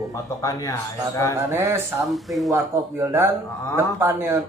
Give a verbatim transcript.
Patokannya, patokannya ya kan? Samping Warkop Wildan, uh -huh. depannya